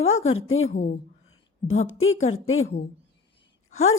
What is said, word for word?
सेवा करते हो, भक्ति करते हो, हर